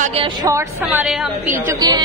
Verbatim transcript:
आ गया शॉर्ट्स हमारे हम पी चुके हैं।